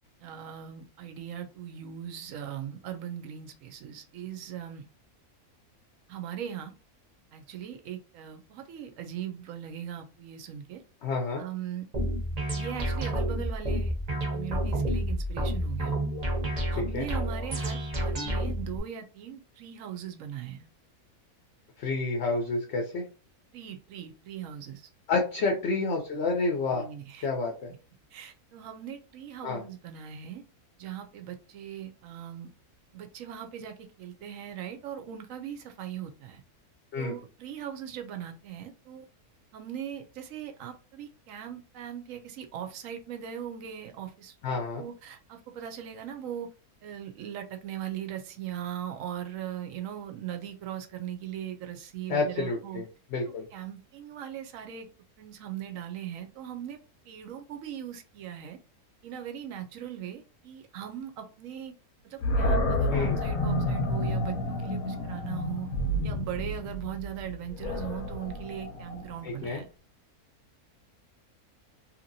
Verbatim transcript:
um, idea to use um, urban green spaces is um, हमारे यहाँ actually एक अ, बहुत ही अजीब लगेगा आपको ये सुन के। हाँ, हाँ। अम, ये एक्चुअली अगल-बगल वाले कम्युनिटीज़ के लिए एक इंस्पिरेशन हो गया। ठीक है। हमने हमारे हर पार्क में दो या तीन ट्री हाउसेज़ बनाए हैं। फ्री हाउसेज़ कैसे? Tree tree tree houses. अच्छा, ट्री हाउसेज़, अरे वाह! जी। क्या बात है। तो हमने ट्री हाँ, हाउसेस बनाए हैं जहाँ पे बच्चे अम, बच्चे वहाँ पे जाके खेलते हैं, राइट, और उनका भी सफाई होता है। तो हुँ, ट्री हाउसेस जब बनाते हैं तो हमने, जैसे आप कभी कैंप वैम्प या किसी ऑफ साइट में गए होंगे ऑफिस में, हाँ, हाँ। तो आपको पता चलेगा ना वो अ, लटकने वाली रस्सियाँ और यू नो नदी क्रॉस करने के लिए एक रस्सी वगैरह, तो एब्सोल्युटली, तो बिल्कुल। कैंपिंग वाले सारे इक्विपमेंट्स हमने डाले हैं। तो हमने पेड़ों को भी यूज़ किया है इन अ वेरी नेचुरल वे कि हम अपने, मतलब कैंप अगर on hmm, site of site हो या बच्चों के लिए कुछ कराना हो या बड़े अगर बहुत ज़्यादा एडवेंचरस हों तो उनके लिए एक कैंप ग्राउंड ठीक है। बनाया है।